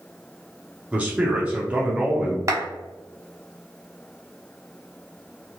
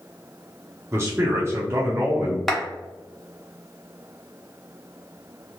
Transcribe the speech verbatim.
The spirits have done it all in